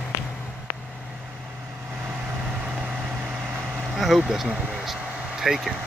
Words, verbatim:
I hope that's not what it's taking.